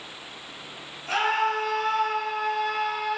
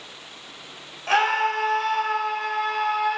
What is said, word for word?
(no speech)